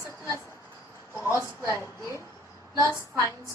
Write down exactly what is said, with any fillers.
cos square a plus sin